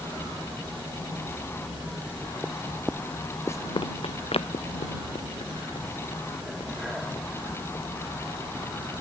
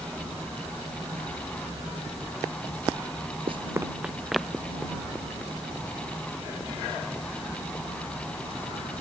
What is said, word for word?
(no speech)